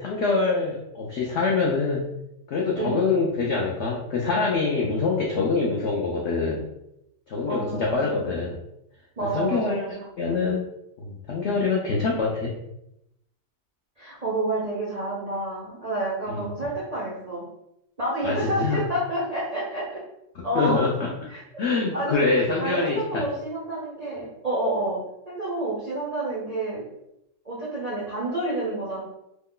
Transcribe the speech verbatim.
삼 개월 없이 살면은 그래도 응. 적응되지 않을까? 그 사람이 무서운 게 적응이 무서운 거거든. 적응력이 진짜 맞아. 빠르거든. 맞아, 맞아, 맞아. 삼 개월이면은, 삼 개월이면 괜찮을 것 같아. 어, 너 말 되게 잘한다. 아, 나 약간 방금 음. 설득당했어. 나도 아, 이제 진짜? 어, 아니, 그래, 아니, 삼 개월이 핸드폰 다, 없이 산다는 게, 어어어, 핸드폰 없이 산다는 게, 어쨌든 간에 단절이 되는 거잖아.